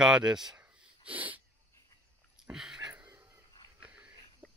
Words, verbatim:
Schade ist.